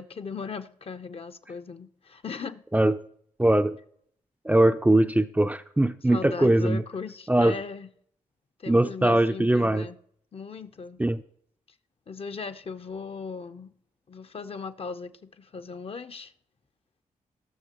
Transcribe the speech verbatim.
que demorava pra carregar as coisas, né? Ah, foda. É Orkut, pô. Muita Saudades do coisa, né? Orkut. Ah, É, tempos mais nostálgico simples, demais. né? Muito. Sim. Mas, ô Jeff, eu vou, vou fazer uma pausa aqui pra fazer um lanche.